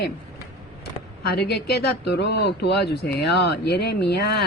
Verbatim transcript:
바르게 깨닫도록 도와주세요. 예레미야